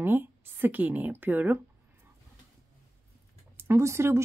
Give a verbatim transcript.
sık iğne yapıyorum. Bu sıra bu